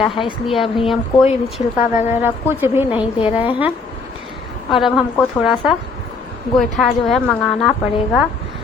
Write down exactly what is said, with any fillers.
है, इसलिए अभी हम कोई भी छिलका वगैरह कुछ भी नहीं दे रहे हैं। और अब हमको थोड़ा सा गोईठा जो है मंगाना पड़ेगा,